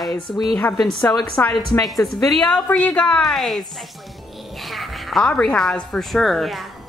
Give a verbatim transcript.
We have been so excited to make this video for you guys. Especially me. Aubrey has, for sure. Yeah.